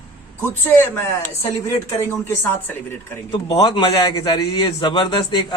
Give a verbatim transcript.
खुद से सेलिब्रेट करेंगे, उनके साथ सेलिब्रेट करेंगे। तो बहुत मजा आया खेसारी जी, ये जबरदस्त एक